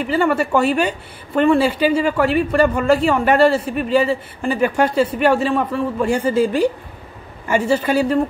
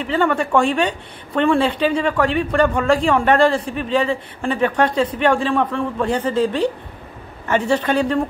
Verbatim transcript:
ना मत कहे पुणी मुझे नेक्स्ट टाइम जब करी पूरा भल कि अंडार रेसिपी ब्रेड माने ब्रेकफास्ट रेसिपी आउ दिन मुझे बहुत बढ़िया से देवी आज जस्ट खाली एमती